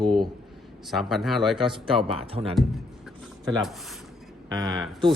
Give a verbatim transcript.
สามพันห้าร้อยเก้าสิบเก้าบาทเท่านั้นสำหรับตู้